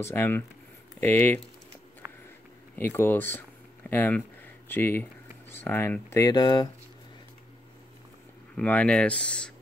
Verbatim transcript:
M A equals M G sine theta minus